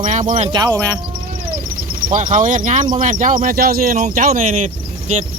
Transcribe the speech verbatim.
แม่บ่แม่นเจ้าแม่ว่าเขาเฮ็ดงานบ่แม่นเจ้าแม่เจ้าสิน้องเจ้านี่นี่เจ็ด